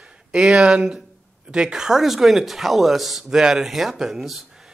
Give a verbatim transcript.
And Descartes is going to tell us that it happens